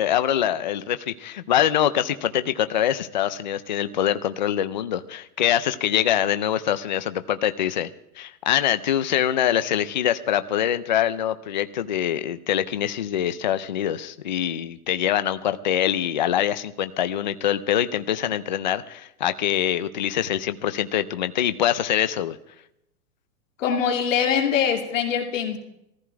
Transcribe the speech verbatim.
Abro la, el refri. Va de nuevo casi hipotético otra vez. Estados Unidos tiene el poder control del mundo. ¿Qué haces que llega de nuevo Estados Unidos a tu puerta y te dice: Ana, tú ser una de las elegidas para poder entrar al nuevo proyecto de telequinesis de Estados Unidos? Y te llevan a un cuartel y al área cincuenta y uno y todo el pedo y te empiezan a entrenar a que utilices el cien por ciento de tu mente y puedas hacer eso, güey. Como Eleven de Stranger Things.